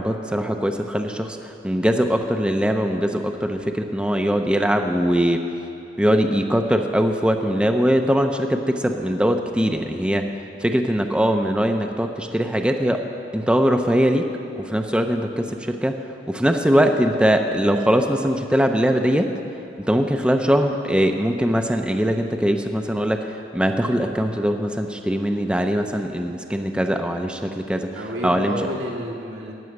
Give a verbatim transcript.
حركات صراحة كويسة تخلّي الشخص منجذب أكتر للعبة، ومنجذب أكتر لفكرة إن هو يقعد يلعب و ويقعد يكتر ف أوي في وقت من اللعب، وهي طبعًا الشركة بتكسب من دوّة كتير، يعني هي فكرة إنك آه من رأيي إنك تقعد تشتري حاجات هي أنت آه رفاهية ليك، وفي نفس الوقت أنت بتكسب شركة، وفي نفس الوقت أنت لو خلاص مثلًا مش هتلعب اللعبة ديّة، أنت ممكن خلال شهر آآ ممكن مثلًا آجي لك أنت كيوسف مثلًا أقول لك ما تاخد الaccount دوّة مثلًا تشتريه مني، ده عليه مثلًا الskin كذا، أو عليه الشكل كذا، أو أو إيه أو عليه مش عارف على ال